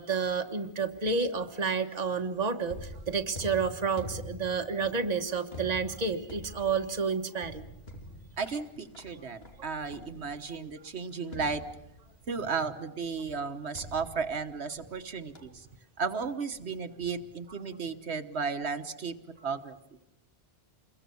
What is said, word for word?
The interplay of light on water, the texture of rocks, the ruggedness of the landscape, it's all so inspiring. I can picture that. I imagine the changing light throughout the day uh, must offer endless opportunities. I've always been a bit intimidated by landscape photography.